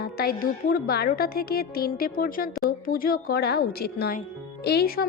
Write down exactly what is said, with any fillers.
তাই দুপুর বারোটা থেকে তিনটে পর্যন্ত পুজো করা উচিত নয়। এই সময়